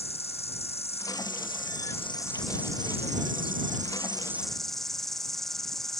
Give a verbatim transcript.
(no speech)